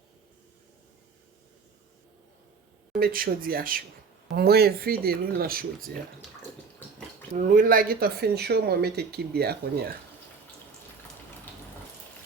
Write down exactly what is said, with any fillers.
Mettre chaudi à chaud. Moi vide l'eau dans chaudi. L'eau là qui est fin chaud, moi mettre kibia konya.